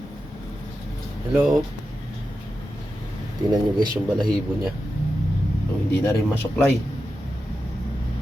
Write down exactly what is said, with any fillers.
Hello. Tingnan nyo guys yung balahibo niya. Hindi na rin masuklay.